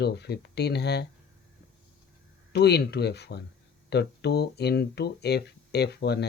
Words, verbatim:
तो फिफ्टीन है, two into F one, तो two into F F one